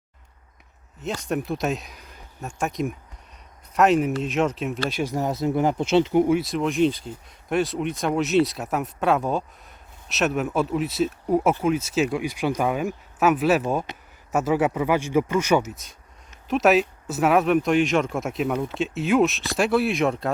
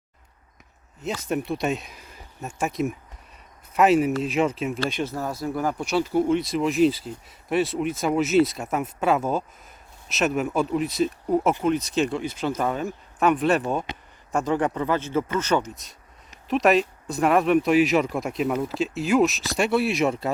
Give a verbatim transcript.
Jestem tutaj nad takim fajnym jeziorkiem w lesie. Znalazłem go na początku ulicy Łozińskiej. To jest ulica Łozińska. Tam w prawo szedłem od ulicy Okulickiego i sprzątałem. Tam w lewo ta droga prowadzi do Pruszowic. Tutaj znalazłem to jeziorko takie malutkie i już z tego jeziorka